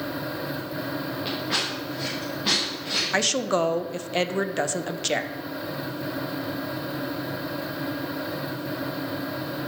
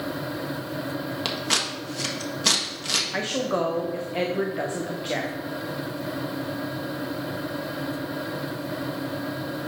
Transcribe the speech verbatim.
I shall go if Edward doesn't object.